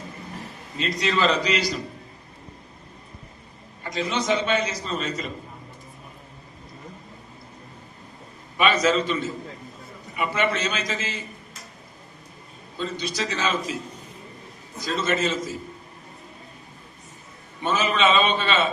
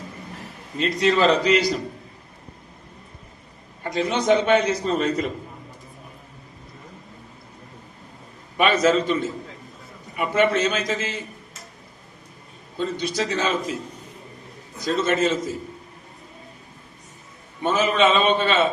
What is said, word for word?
నీటి తీరువ రద్దు చేసినాం. అట్లా ఎన్నో సదుపాయాలు చేసుకున్నాం. రైతులు బాగా జరుగుతుంది. అప్పుడప్పుడు ఏమవుతుంది, కొన్ని దుష్ట దినాలు వస్తాయి, చెడు గడియలు వస్తాయి. మనోళ్ళు కూడా అలవోకగా